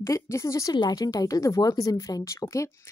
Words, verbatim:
this, this is just a Latin title. The work is in French, okay?